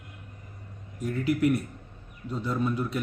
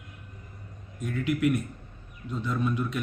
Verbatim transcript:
E D T पीने जो दर मंजूर केला